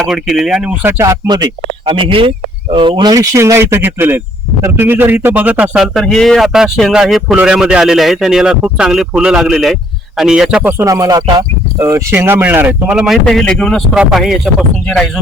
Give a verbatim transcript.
लागवड केलेली आणि ऊसाच्या आतमध्ये आम्ही हे उन्हाळी शेंगा इथं घेतलेले आहेत. तर तुम्ही जर इथं बघत असाल तर हे आता शेंगा हे फुलोऱ्यामध्ये आलेले आहेत आणि याला खूप चांगले फुलं लागलेले आहेत आणि याच्यापासून आम्हाला आता शेंगा मिळणार आहेत. तुम्हाला माहित आहे हे लेग्युमिनस क्रॉप आहे, याच्यापासून जे रायझोम